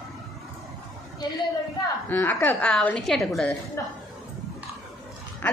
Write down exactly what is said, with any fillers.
அக்கா அவள் நிற்கட்டக்கூடாது.